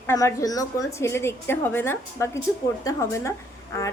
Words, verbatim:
আমার জন্য কোনো ছেলে দেখতে হবে না বা কিছু করতে হবে না। আর